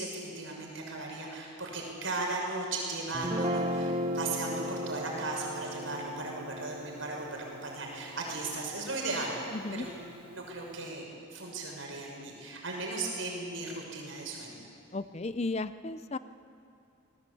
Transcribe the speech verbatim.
definitivamente acabaría, porque cada noche llevándolo, paseando por toda la casa para llevarlo, para volverlo a dormir, para volverlo a acompañar. Aquí estás, es lo ideal, pero no creo que funcionaría en mí, al menos en mi rutina de sueño. Ok, ¿y has pensado